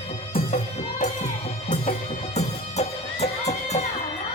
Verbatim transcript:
(no speech)